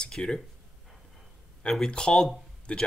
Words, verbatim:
executor, and we called